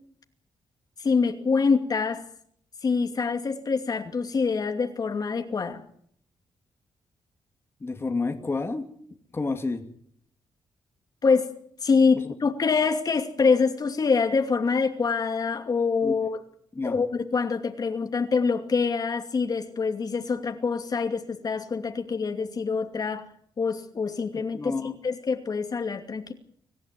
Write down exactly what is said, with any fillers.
si me cuentas si sabes expresar tus ideas de forma adecuada. ¿De forma adecuada? ¿Cómo así? Pues si tú crees que expresas tus ideas de forma adecuada o, no. o cuando te preguntan te bloqueas y después dices otra cosa y después te das cuenta que querías decir otra o, o simplemente no. sientes que puedes hablar tranquilo.